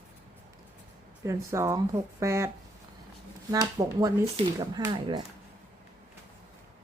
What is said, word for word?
เดือนสองหกแปดหน้าปกงวดนี้สี่กับห้าอีกแหละ